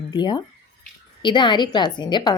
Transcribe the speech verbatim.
വിദ്യ ഇത് ആര്യ ക്ലാസിൻ്റെ